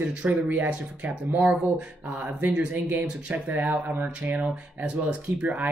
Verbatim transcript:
did a trailer reaction for Captain Marvel, uh, Avengers Endgame, so check that out on our channel, as well as keep your eye